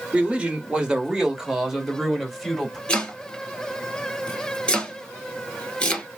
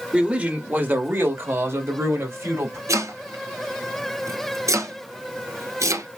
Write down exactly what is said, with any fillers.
Religion was the real cause of the ruin of feudal...